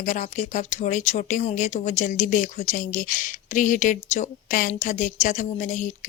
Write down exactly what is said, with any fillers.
अगर आपके कप थोड़े छोटे होंगे तो वो जल्दी बेक हो जाएंगे। प्री हीटेड जो पैन था, देगचा था, वो मैंने हीट